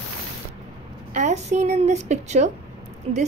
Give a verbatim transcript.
As seen in this picture, this